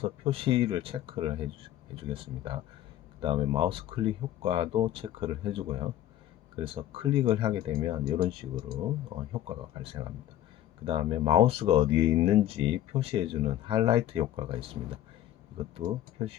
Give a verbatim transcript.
표시를 체크를 해주, 해주겠습니다. 그 다음에 마우스 클릭 효과도 체크를 해주고요. 그래서 클릭을 하게 되면 이런 식으로 어, 효과가 발생합니다. 그 다음에 마우스가 어디에 있는지 표시해주는 하이라이트 효과가 있습니다. 이것도 표시